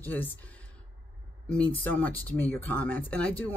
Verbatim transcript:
just means so much to me, your comments. And I do